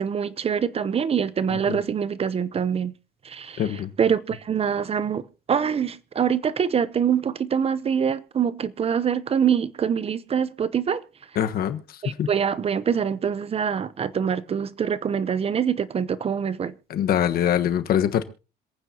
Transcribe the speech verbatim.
muy chévere también y el tema de la resignificación también. También. Pero pues nada, Samu. Ay, ahorita que ya tengo un poquito más de idea como qué puedo hacer con mi, con mi lista de Spotify, Ajá. voy a, voy a empezar entonces a, a tomar tus, tus recomendaciones y te cuento cómo me fue. Dale, dale, me parece perfecto.